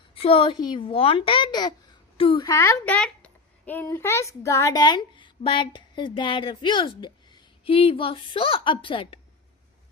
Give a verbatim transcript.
So he wanted to have that in his garden, but his dad refused. He was so upset.